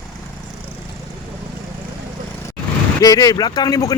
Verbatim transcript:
Di, di, belakang ni bukan